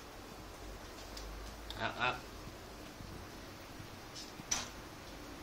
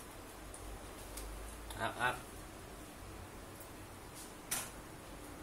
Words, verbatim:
Up, up.